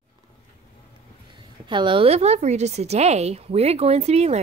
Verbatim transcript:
Hello, Live Love Readers. Today we're going to be learning